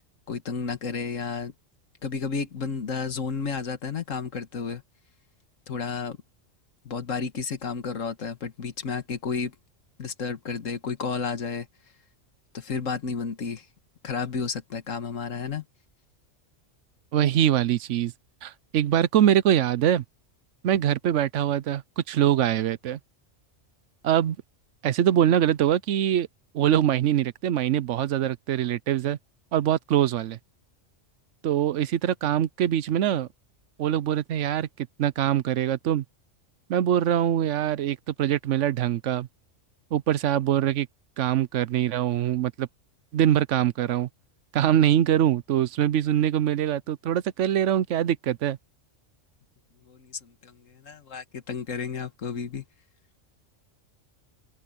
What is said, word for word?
कोई तंग ना करे, या कभी कभी एक बंदा जोन में आ जाता है ना काम करते हुए, थोड़ा बहुत बारीकी से काम कर रहा होता है, बट बीच में आके कोई डिस्टर्ब कर दे, कोई कॉल आ जाए, तो फिर बात नहीं बनती, खराब भी हो सकता है काम हमारा, है ना। वही वाली चीज। एक बार को मेरे को याद है, मैं घर पे बैठा हुआ था, कुछ लोग आए हुए थे। अब ऐसे तो बोलना गलत होगा कि वो लोग मायने नहीं रखते, मायने बहुत ज़्यादा रखते हैं, रिलेटिव्स है और बहुत क्लोज वाले। तो इसी तरह काम के बीच में ना वो लोग बोल रहे थे, यार कितना काम करेगा तुम। मैं बोल रहा हूँ यार एक तो प्रोजेक्ट मिला ढंग का, ऊपर से आप बोल रहे कि काम कर नहीं रहा हूँ, मतलब दिन भर काम कर रहा हूँ। काम नहीं करूँ तो उसमें भी सुनने को मिलेगा, तो थोड़ा सा कर ले रहा हूँ, क्या दिक्कत है। वो नहीं सुनते होंगे ना, वो आके तंग करेंगे आपको अभी भी।